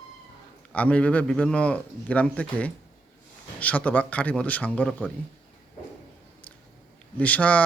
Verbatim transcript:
আমি এইভাবে বিভিন্ন গ্রাম থেকে শতভাগ খাঁটি মধু সংগ্রহ করি। বিশাল